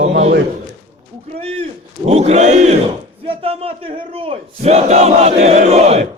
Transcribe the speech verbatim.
Україну! Україну! Свята мати герой! Свята мати герой!